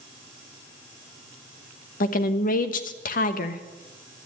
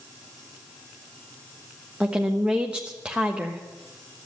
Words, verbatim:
Like an enraged tiger.